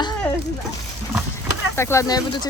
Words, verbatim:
Так, ладно, я буду